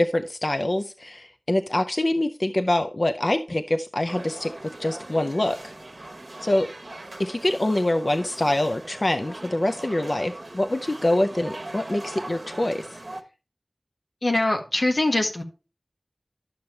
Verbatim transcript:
different styles, and it's actually made me think about what I'd pick if I had to stick with just one look. So, if you could only wear one style or trend for the rest of your life, what would you go with and what makes it your choice? You know, choosing just